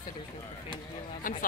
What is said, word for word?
I'm sorry.